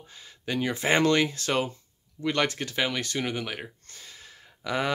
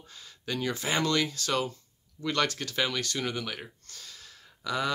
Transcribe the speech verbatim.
than your family. So we'd like to get to family sooner than later. Uh,